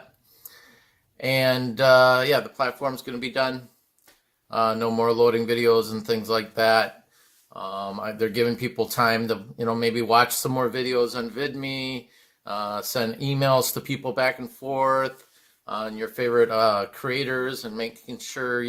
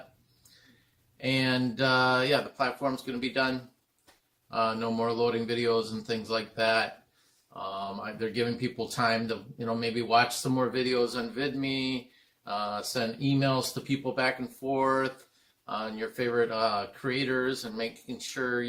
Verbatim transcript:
And uh, yeah, the platform's going to be done. Uh, no more loading videos and things like that. Um, I, they're giving people time to, you know, maybe watch some more videos on VidMe, uh, send emails to people back and forth on your favorite uh, creators, and making sure